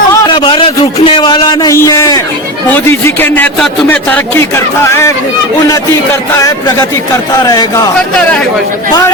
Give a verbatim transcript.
हमारा भारत रुकने वाला नहीं है। मोदी जी के नेतृत्व में तरक्की करता है, उन्नति करता है, प्रगति करता रहेगा।